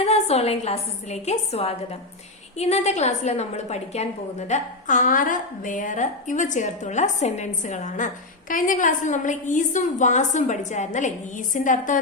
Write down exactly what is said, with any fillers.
Online ക്ലാസ്സസിലേക്ക് സ്വാഗതം. ഇന്നത്തെ ക്ലാസ്സിൽ നമ്മൾ പഠിക്കാൻ പോകുന്നത് ആറ് വേറെ ഇവ ചേർത്തുള്ള സെന്റൻസുകളാണ്. കഴിഞ്ഞ ക്ലാസ്സിൽ നമ്മൾ ഈസും വാസും പഠിച്ചായിരുന്നു അല്ലെ. ഈസിന്റെ അർത്ഥം